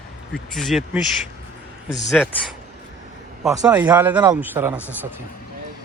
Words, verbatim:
üç yüz yetmiş Z. Baksana ihaleden almışlar anasını satayım.